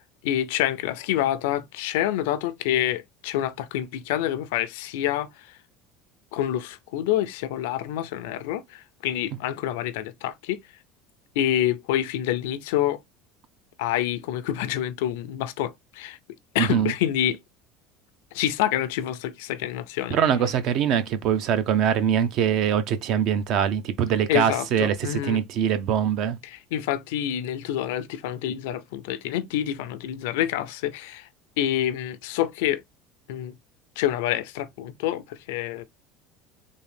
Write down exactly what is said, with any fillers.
e c'è anche la schivata. C'è ho notato che c'è un attacco in picchiata che puoi fare sia con lo scudo e sia con l'arma, se non erro, quindi anche una varietà di attacchi. E poi fin dall'inizio hai come equipaggiamento un bastone. Mhm. Quindi ci sta che non ci fossero chissà che animazioni. Però una cosa carina è che puoi usare come armi anche oggetti ambientali, tipo delle casse, le Esatto. stesse mhm. T N T, le bombe. Infatti nel tutorial ti fanno utilizzare appunto le T N T, ti fanno utilizzare le casse e mh, so che mh, c'è una balestra appunto perché